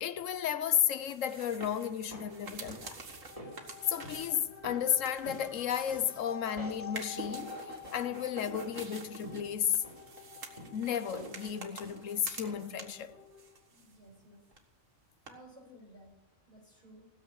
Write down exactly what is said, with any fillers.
It will never say that you're wrong and you should have never done that. So please understand that the A I is a man-made machine and it will never be able to replace, never be able to replace human friendship. Yes, yes. I also feel that. That's true.